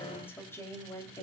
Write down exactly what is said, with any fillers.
until Jane went